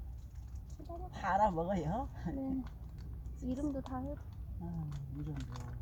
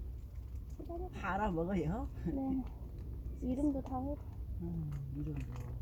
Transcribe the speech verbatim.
다 알아먹어요. 네. 이름도 다 해. 아, 이름도.